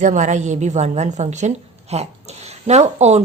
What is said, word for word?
हमारा ये भी वन वन फंक्शन है। Now on